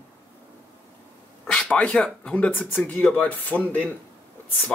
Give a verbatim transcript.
Speicher hundertsiebzehn Gigabyte von den